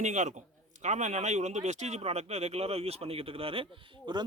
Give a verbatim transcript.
ஷைனிங்காக இருக்கும். காரணம் என்னென்னா இவர் வந்து வெஸ்டீஜ் ப்ராடக்ட்டை ரெகுலராக யூஸ் பண்ணிக்கிட்டு இருக்கிறாரு. இவர் வந்து